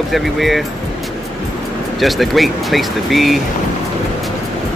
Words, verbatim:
everywhere. Just a great place to be.